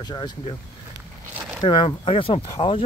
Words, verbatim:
Guys can do. Anyway, I guess I'm apologizing.